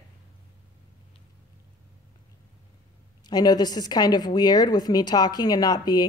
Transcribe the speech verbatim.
I know this is kind of weird with me talking and not being